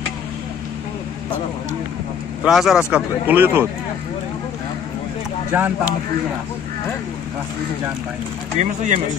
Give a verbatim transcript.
त्रास रस कतर तुल थोद जान ताम जान